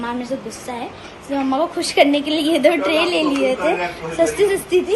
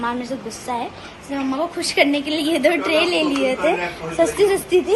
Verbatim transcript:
माँ मेरे से गुस्सा है, इसलिए मम्मा को खुश करने के लिए ये दो ट्रे ले लिए थे, सस्ती सस्ती थी।